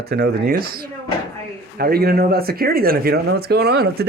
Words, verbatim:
To know the news? You know what? I, How are you going to know about security then if you don't know what's going on up to date?